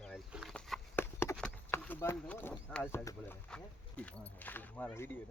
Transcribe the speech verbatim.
બાંધો હાલ સાથે બોલે મારા વિડીયો